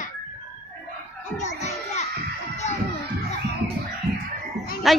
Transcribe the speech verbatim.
那